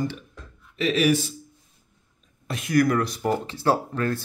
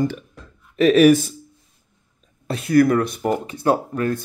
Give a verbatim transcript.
And it is a humorous book. It's not really